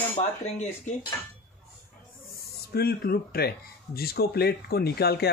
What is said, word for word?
हम बात करेंगे इसकी स्पिल प्रूफ ट्रे, जिसको प्लेट को निकाल के